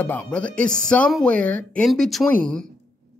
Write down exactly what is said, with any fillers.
about, brother? It's somewhere in between